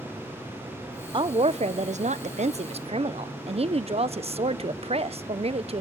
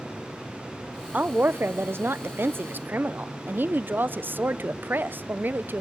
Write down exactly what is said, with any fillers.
All warfare that is not defensive is criminal, and he who draws his sword to oppress, or merely to